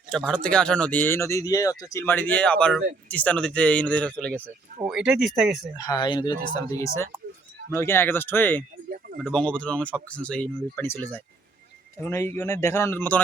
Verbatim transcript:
এটা ভারত থেকে আসা নদী, এই নদী দিয়ে হচ্ছে চিলমারি দিয়ে আবার তিস্তা নদীতে এই নদীটা চলে গেছে। ও এটাই তিস্তা গেছে? হ্যাঁ, এই নদীটা তিস্তা নদী গেছে। মানে ওইখানে অ্যাডজাস্ট হয়ে বঙ্গোপত্র সব কিছু এই নদীর পানি চলে যায়। এখন এইখানে দেখানোর মতো